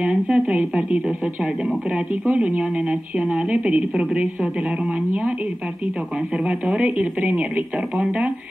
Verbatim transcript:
Alleanza tra il Partito Socialdemocratico, l'Unione Nazionale per il Progresso della Romania, il Partito Conservatore, il Premier Victor Ponta